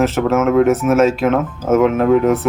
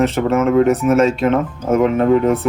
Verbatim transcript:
ഇഷ്ടപ്പെട്ട നമ്മുടെ വീഡിയോസ് ഒന്ന് ലൈക്ക് ചെയ്യണം. അതുപോലെ തന്നെ വീഡിയോസ്